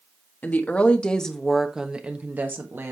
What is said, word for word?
In the early days of work on the incandescent lamp